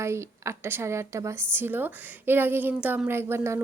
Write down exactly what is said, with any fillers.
প্রায় আটটা সাড়ে আটটা বাজছিল। এর আগে কিন্তু আমরা একবার নানু